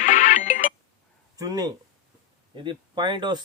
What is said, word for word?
చున్నీ ఇది పాయింట్